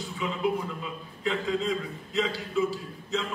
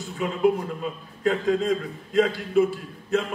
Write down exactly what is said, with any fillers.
souffle na bomo na ya ténèbres ya kindoki ya